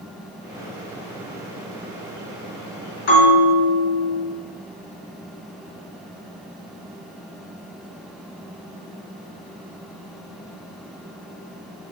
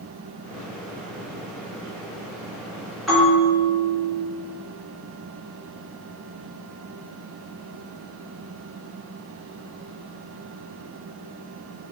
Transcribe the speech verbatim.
(no speech)